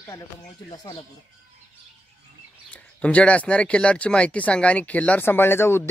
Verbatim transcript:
तालुका मूळ जिल्हा सोलापूर. तुमच्याकडे असणाऱ्या खिल्लारची माहिती सांगा आणि खिल्लार सांभाळण्याचा उद्देश